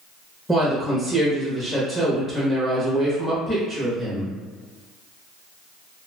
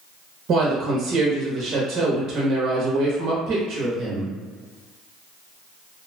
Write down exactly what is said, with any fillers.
while the concierges of the chateau would turn their eyes away from a picture of him.